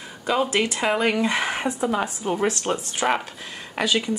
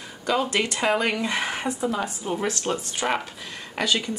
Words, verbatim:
Gold detailing, has the nice little wristlet strap. As you can